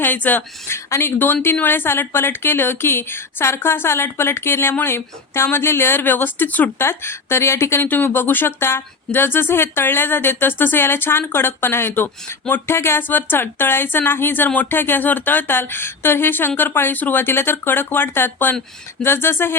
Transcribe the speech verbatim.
घ्यायचं आणि दोन तीन वेळेस आलटपलट केलं की सारखं असं आलटपलट केल्यामुळे त्यामधले लेअर व्यवस्थित सुटतात. तर या ठिकाणी तुम्ही बघू शकता जसजसं हे तळल्या जाते तसतसं याला छान कडकपणा येतो. मोठ्या गॅसवर तळायचं नाही. जर मोठ्या गॅसवर तळताल तर हे शंकरपाळी सुरुवातीला तर कडक वाटतात, पण जसजसं हे